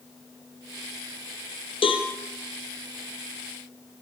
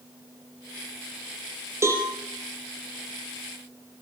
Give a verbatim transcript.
(no speech)